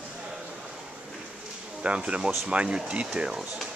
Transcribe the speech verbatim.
down to the most minute details.